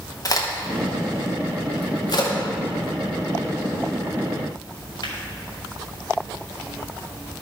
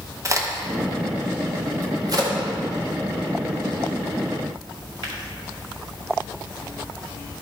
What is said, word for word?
(no speech)